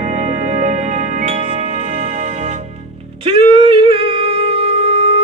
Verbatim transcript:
To you.